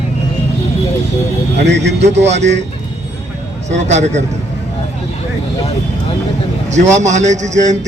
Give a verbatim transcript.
आणि हिंदुत्ववादी सर्व कार्यकर्ते. जीवा महालेची जयंती